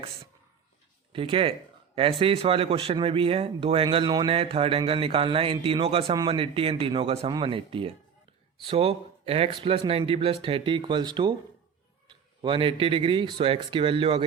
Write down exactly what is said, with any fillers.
X. ठीक है, ऐसे ही इस वाले क्वेश्चन में भी है, दो एंगल नोन है, थर्ड एंगल निकालना है, इन तीनों का सम वन एट्टी है, इन तीनों का सम वन एट्टी है। सो x plus ninety plus thirty equals to one eighty degree. So x की वैल्यू आ गई